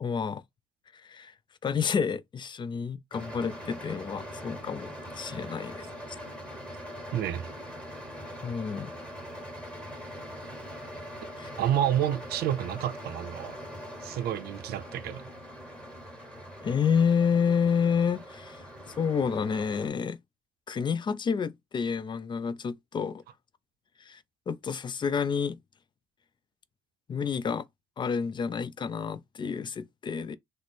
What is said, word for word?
まあ、ふたりで一緒に頑張れてては、そうかもしれないです。ね。うん。あんま面白くなかった漫画は。すごい人気だったけど。ええー、そうだね。国八部っていう漫画がちょっと、ちょっとさすがに無理があるんじゃないかなっていう設定で。